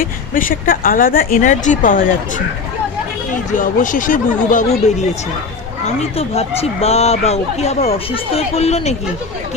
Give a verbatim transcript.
বেশ একটা আলাদা এনার্জি পাওয়া যাচ্ছে। এই যে অবশেষে বুবুবাবু বেরিয়েছে। আমি তো ভাবছি বা বা ও কি আবার অসুস্থ হয়ে পড়লো নাকি।